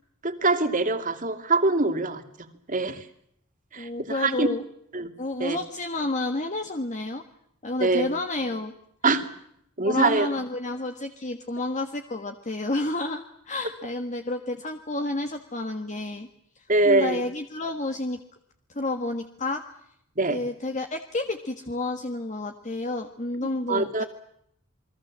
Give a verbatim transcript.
끝까지 내려가서 하고는 올라왔죠. 예. 오, 그래서 하긴 그래도 했어요. 무, 네. 무섭지만은 해내셨네요. 아, 근데 네. 대단해요. 봉사를 저라면은 그냥 솔직히 도망갔을 것 같아요. 네, 근데 그렇게 참고 해내셨다는 게. 근데 네. 얘기 들어보시니까, 들어보니까 그 네. 되게 액티비티 좋아하시는 것 같아요. 운동도 맞아.